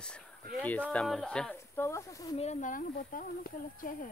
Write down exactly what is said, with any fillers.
Aquí estamos ya. Todos esos, miren, naranjas botados, no que los chejes.